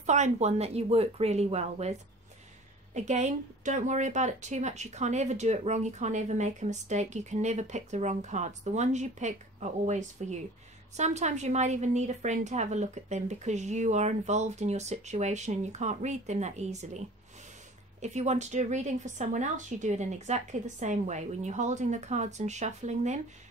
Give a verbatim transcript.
find one that you work really well with. Again, don't worry about it too much. You can't ever do it wrong. You can't ever make a mistake. You can never pick the wrong cards. The ones you pick are always for you. Sometimes you might even need a friend to have a look at them because you are involved in your situation and you can't read them that easily. If you want to do a reading for someone else, you do it in exactly the same way. When you're holding the cards and shuffling them,